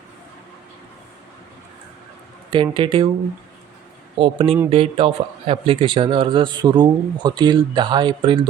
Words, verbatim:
Tentative opening date of application. अर्ज सुरू होतील दहा एप्रिल